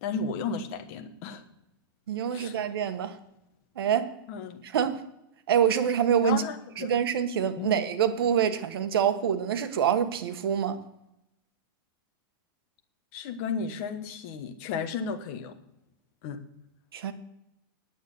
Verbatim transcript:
但是我用的是带电的。你用的是带电的，哎，嗯，哎，我是不是还没有问清？然后它是跟身体的哪一个部位产生交互的？那是主要是皮肤吗？是跟你身体全身都可以用。嗯。全